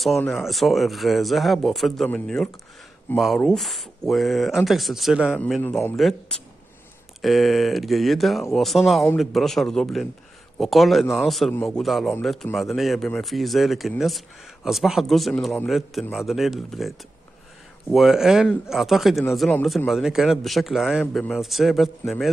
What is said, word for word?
صانع صائغ ذهب وفضة من نيويورك معروف، وأنتج سلسلة من العملات الجيدة، وصنع عملة برشر دوبلن، وقال إن العناصر الموجودة على العملات المعدنية بما فيه ذلك النسر أصبحت جزء من العملات المعدنية للبلاد. وقال أعتقد أن هذه العملات المعدنية كانت بشكل عام بمثابة نماذج